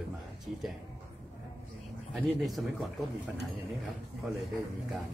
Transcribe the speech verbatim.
มาชี้แจงอันนี้ในสมัยก่อนก็มีปัญหาอย่างนี้ครับก็เลยได้มีการ